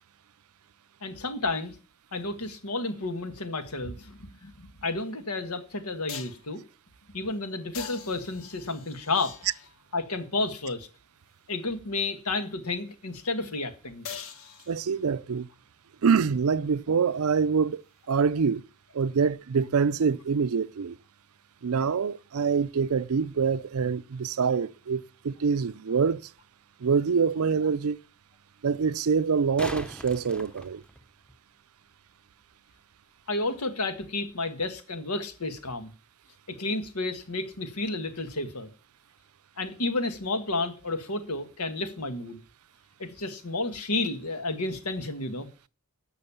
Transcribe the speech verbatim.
And sometimes I notice small improvements in myself. I don't get as upset as I used to. Even when the difficult person says something sharp, I can pause first. It gives me time to think instead of reacting. I see that too. Like before, I would argue or get defensive immediately. Now I take a deep breath and decide if it is worth worthy of my energy. Like it saves a lot of stress over time. I also try to keep my desk and workspace calm. A clean space makes me feel a little safer. And even a small plant or a photo can lift my mood. It's a small shield uh, against tension, you know.